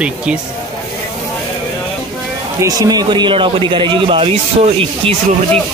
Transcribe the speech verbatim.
इक्कीस। देशी में एक और ये लड़ा आपको दिखा रहा है जो कि बाईस सौ इक्कीस रुपये प्रति